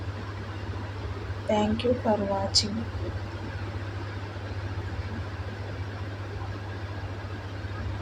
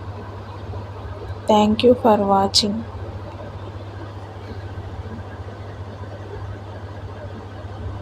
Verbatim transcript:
Thank you for watching.